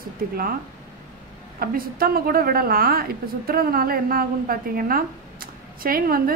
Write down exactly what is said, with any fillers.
சுற்றிக்கலாம். அப்படி சுத்தாமல் கூட விடலாம். இப்போ சுற்றுறதுனால என்ன ஆகும்னு பார்த்தீங்கன்னா செயின் வந்து